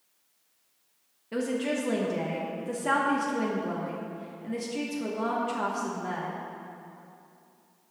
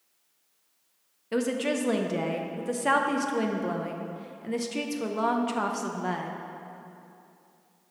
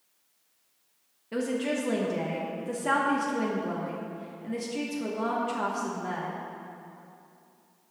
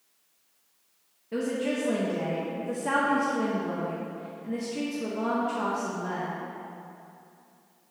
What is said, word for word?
It was a drizzling day, with a southeast wind blowing, and the streets were long troughs of mud.